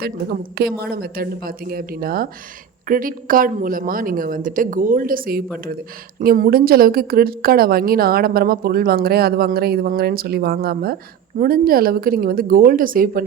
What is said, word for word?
Method, மிக முக்கியமான மெத்தட்னு பார்த்தீங்க அப்படின்னா, கிரெடிட் கார்டு மூலமாக நீங்கள் வந்துட்டு கோல்டை சேவ் பண்ணுறது. நீங்கள் முடிஞ்ச அளவுக்கு கிரெடிட் கார்டை வாங்கி நான் ஆடம்பரமாக பொருள் வாங்குகிறேன், அது வாங்குகிறேன், இது வாங்குகிறேன்னு சொல்லி வாங்காமல், முடிஞ்ச அளவுக்கு நீங்கள் வந்து கோல்டை சேவ் பண்ணி